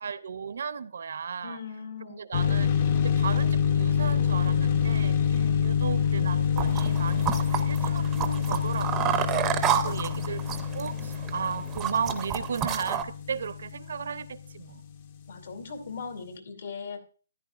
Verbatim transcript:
잘 노냐는 거야. 그런데 음. 나는 되게 다른 집 근처인 줄 알았는데 유독 내 남편이 나한테 일 층 주더라고. 그 얘기들 듣고 '아 고마운 일이구나.' 그때 그렇게 생각을 하게 됐지 뭐. 맞아. 엄청 고마운 일이 이게